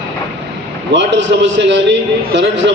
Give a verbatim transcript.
water సమస్య కానీ, current